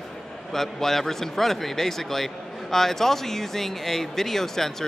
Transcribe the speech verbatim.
but whatever's in front of me, basically. Uh, it's also using a video sensor